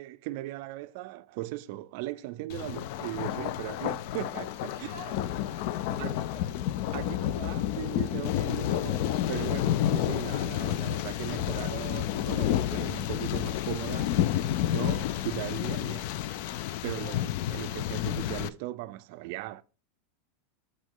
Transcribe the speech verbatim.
que me viene a la cabeza, pues eso, Alexa, enciende la luz. Y yo, sí, pero aquí, aquí no está, y dice, oye, pero bueno, hasta que mejoraron un poquito más cómoda, ¿no? Quitaría, pero bueno, el que me quitaría esto, vamos, estaba ya